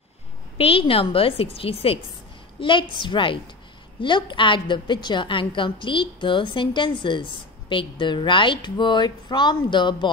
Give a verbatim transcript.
Page number sixty-six. Let's write. Look at the picture and complete the sentences. Pick the right word from the box.